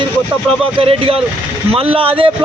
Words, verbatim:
కొత్త ప్రభాకర్ రెడ్డి గారు మళ్ళా అదే